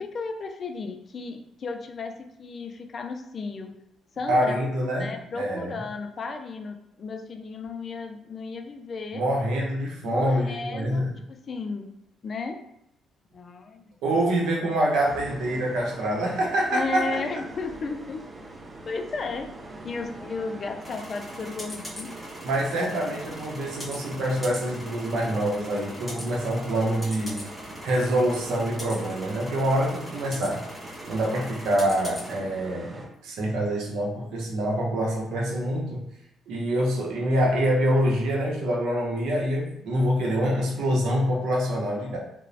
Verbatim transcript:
que que eu ia preferir? Que que eu tivesse que ficar no cio, sangrando, Parindo, né, né? É, procurando, parindo, meus filhinhos não ia não ia viver, morrendo de fome, de morrendo, coisa. tipo assim, né? Ai, Ou viver com uma gata herdeira castrada. É, pois é. E os, e os gatos castrados que eu tô ouvindo. Mas certamente eu vou ver se eu consigo castrar essas duas mais novas aí, que eu vou começar um plano de resolução de problemas, né? Porque uma hora tem que começar. Não dá para ficar é, sem fazer isso não, porque senão a população cresce muito. E eu sou, e, minha, e a biologia, né, eu estudo agronomia, e eu não vou querer uma explosão populacional de gatos.